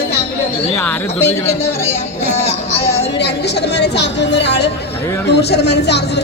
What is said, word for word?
അപ്പൊ എനിക്ക് എന്താ പറയാ, ഒരു രണ്ട് ശതമാനം ചാർജ് ചെയ്യുന്ന ഒരാള് നൂറ് ശതമാനം ചാർജ്